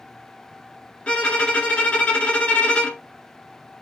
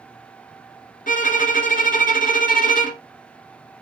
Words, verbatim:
(no speech)